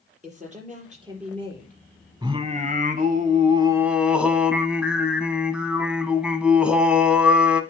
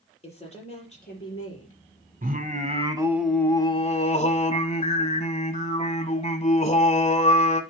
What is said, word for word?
If such a match can be made.